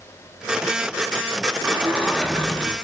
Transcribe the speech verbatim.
(no speech)